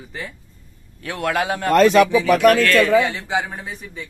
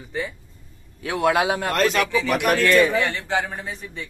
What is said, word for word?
ये वडाला में आपको आपको पता नहीं चल रहा है। अलीफ गारमेंट में सिर्फ